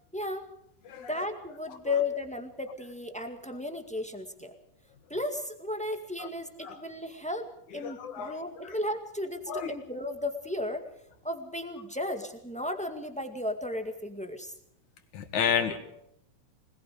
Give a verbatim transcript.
Yeah, that would build an empathy and communication skill. Plus, what I feel is it will help improve, it will help students to improve the fear of being judged not only by the authority figures. And